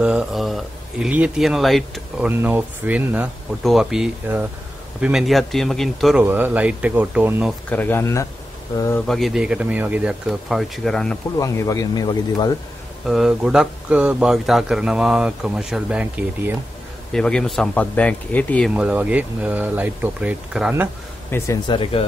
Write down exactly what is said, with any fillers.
එළියේ තියෙන light on of වෙන්න ඔටෝ අපි අපි මැදිහත් වීමකින් තොරව ලයිට් එක ඔටෝ ඔන් ඔෆ් කරගන්න වගේ දෙයකට මේ වගේ දෙයක් පාවිච්චි කරන්න පුළුවන්. ඒ වගේ මේ වගේ දේවල් ගොඩක් භාවිතා කරනවා commercial bank A T M, ඒ වගේම සම්පත් බැංක් A T M වල වගේ ලයිට් ඔපරේට් කරන්න මේ සෙන්සර් එක